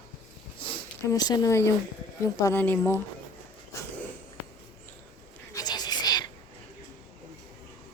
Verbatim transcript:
Kamusta naman yung, yung pananim mo?